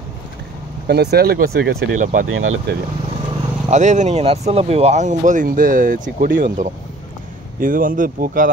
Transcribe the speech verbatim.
இப்போ இந்த சேலுக்கு வச்சுருக்க செடியில் பார்த்தீங்கன்னாலே தெரியும். அதே இது நீங்கள் நர்சரியில் போய் வாங்கும்போது இந்த கொடி வந்துடும். இது வந்து பூக்காத